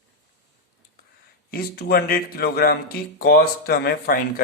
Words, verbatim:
इस दो सौ किलोग्राम की कॉस्ट हमें फाइंड कर